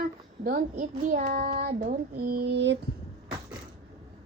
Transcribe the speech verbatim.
Don't eat, Bia. Don't eat.